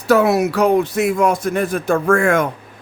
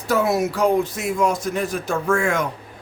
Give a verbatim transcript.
Stone Cold Steve Austin isn't the real